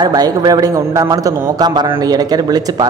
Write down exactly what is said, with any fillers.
Bike ഇവിടെ എവിടെയെങ്കിലും ഉണ്ടാകുമ്പോൾ നോക്കാൻ പറഞ്ഞിട്ടുണ്ട്. ഇടയ്ക്കാർ വിളിച്ച്